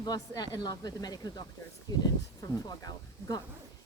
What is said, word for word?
was uh, in love with the medical doctor student from mm. Torgau, gone.